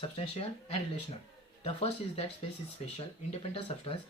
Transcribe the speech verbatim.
substantial and relational. The first is that space is spatial, independent substance